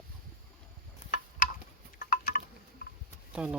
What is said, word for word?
ต้น